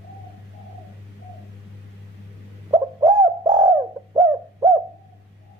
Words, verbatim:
(no speech)